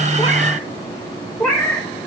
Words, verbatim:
(no speech)